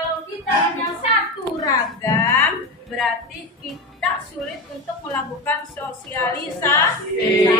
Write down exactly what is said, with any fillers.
Kalau kita hanya satu ragam, berarti kita sulit untuk melakukan sosialisasi.